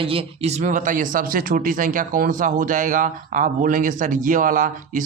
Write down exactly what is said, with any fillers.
इसमें बताइए सबसे छोटी संख्या कौन सा हो जाएगा। आप बोलेंगे सर ये वाला।